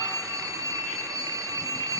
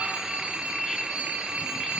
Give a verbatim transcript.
(no speech)